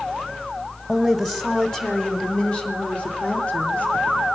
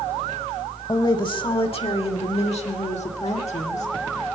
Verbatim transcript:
Only the solitary and diminishing rose of lanterns